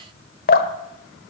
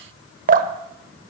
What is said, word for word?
(no speech)